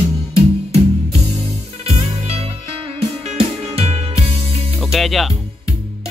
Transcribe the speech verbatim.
Ok chưa?